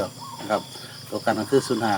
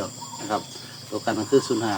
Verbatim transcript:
นะครับตัวกันก็คือศูนย์ห้า